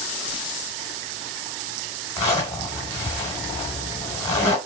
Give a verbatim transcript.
(no speech)